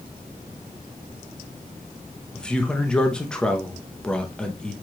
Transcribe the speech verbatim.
A few hundred yards of travel brought an